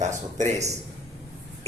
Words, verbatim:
Paso tres.